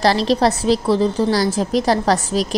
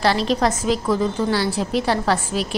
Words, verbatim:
తనకి first week కుదురుతుందని చెప్పి తను ఫస్ట్ వీక్